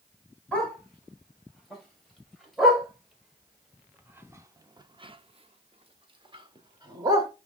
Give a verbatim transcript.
(no speech)